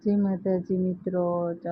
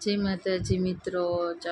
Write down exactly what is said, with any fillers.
જય માતાજી મિત્રો.